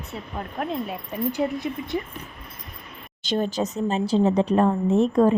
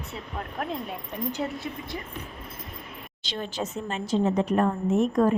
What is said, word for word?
సేపు పడుకో, నేను లేపుతాను. నీ చేతులు చూపించు. వచ్చేసి మంచి నిద్రలో ఉంది. గోరి